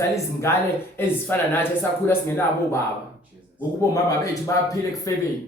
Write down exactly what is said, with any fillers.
salizingane ezifana nathi esakhula singenabo baba ukuba omama bethu baphile kufebeni.